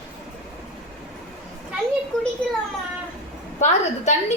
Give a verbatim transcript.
தண்ணி குடிக்கலாமா பாரு அது தண்ணி